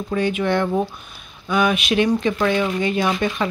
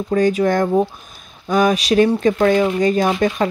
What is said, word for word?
टुकड़े जो है वो श्रिम्प के पड़े होंगे, यहाँ पे